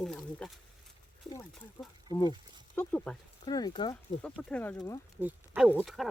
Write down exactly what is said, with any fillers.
나오니까 흙 많다고. 어머. 쏙쏙 빠져. 그러니까 응. 뻣뻣해가지고. 응. 아이고 어떡하라.